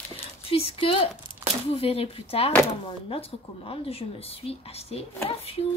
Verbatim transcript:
puisque vous verrez plus tard dans mon autre commande, je me suis acheté la Fuse.